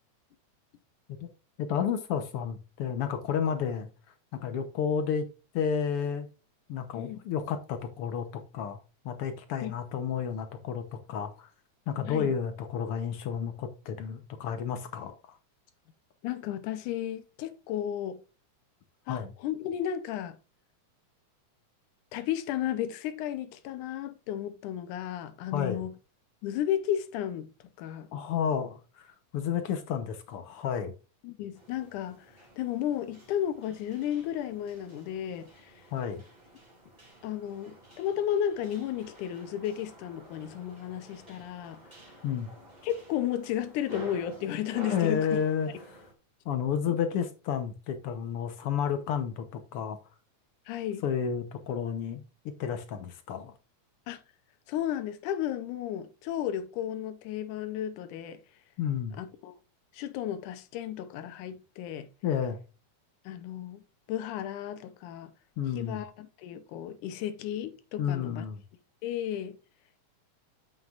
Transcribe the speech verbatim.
えっと、えっと、あずささんって、なんかこれまで、なんか旅行で行って、なんかうん。良かったところとか、また行きたはい。いなと思うようなところとか、なんかどういはい。うところが印象に残ってるとかありますか？なんか私、結構、あ、はい。本当になんか、旅したな、別世界に来たなって思ったのが、あはい。の、ウズベキスタンとかああ、ウズベキスタンですか？はい。です。なんか、でももう行ったのがじゅうねんぐらい前なので、はい。あの、たまたまなんか日本に来てるウズベキスタンの子にその話したら、うん。結構もう違ってると思うよって言われたんですけど、国ええ、内。あの、ウズベキスタンって言ったら、あの、サマルカンドとか、はい。そういうところに行ってらしたんですか？あ、そうなんです。多分もう超旅行の定番ルートで、うん。あの、首都のタシケントから入って、ええ、あの、ブハラとか、うヒバん。っていうこう遺跡とうかの場所ん。に行って、